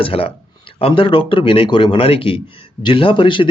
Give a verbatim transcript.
झाला. आमदार डॉक्टर विनय कोरे म्हणाले की जिल्हा परिषदे